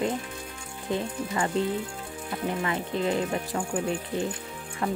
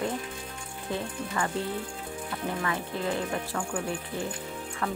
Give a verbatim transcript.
पे थे। भाभी अपने मायके गए बच्चों को लेके, हम